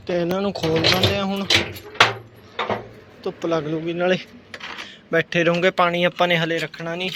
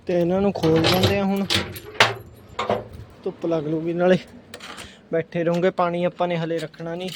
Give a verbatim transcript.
ਤੇ ਇਹਨਾਂ ਨੂੰ ਖੋਲ ਦਿੰਦੇ ਆ ਹੁਣ, ਧੁੱਪ ਲੱਗ ਲੂਗੀ, ਨਾਲੇ ਬੈਠੇ ਰਹੋਗੇ। ਪਾਣੀ ਆਪਾਂ ਨੇ ਹਲੇ ਰੱਖਣਾ ਨਹੀਂ,